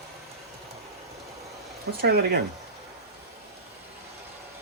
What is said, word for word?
Let's try that again.